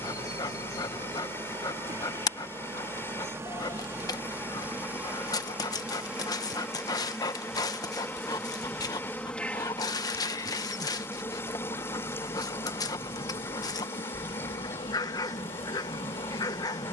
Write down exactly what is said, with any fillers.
(no speech)